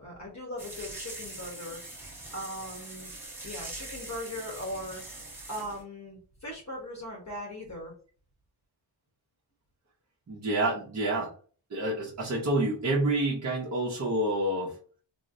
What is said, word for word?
Uh, I do love a good chicken burger. Um, yeah, chicken burger or um, fish burgers aren't bad either. Yeah, yeah. Uh, as as I told you, every kind also of